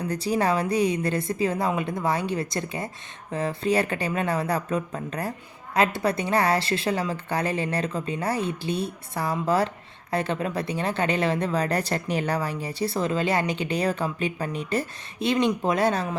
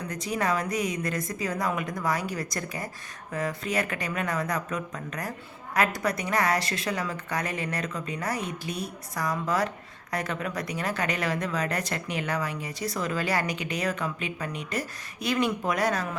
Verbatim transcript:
இருந்துச்சு. நான் வந்து இந்த ரெசிபி வந்து அவங்கள்ட்ட வந்து வாங்கி வச்சுருக்கேன். ஃப்ரீயாக இருக்க டைமில் நான் வந்து அப்லோட் பண்ணுறேன். அடுத்து பார்த்திங்கன்னா ஆஸ் யூஷுவல் நமக்கு காலையில் என்ன இருக்கும் அப்படின்னா இட்லி, சாம்பார், அதுக்கப்புறம் பார்த்திங்கன்னா கடையில் வந்து வடை, சட்னி எல்லாம் வாங்கியாச்சு. ஸோ ஒரு வழியாக அன்றைக்கி டேவை கம்ப்ளீட் பண்ணிவிட்டு ஈவினிங் போல் நாங்கள்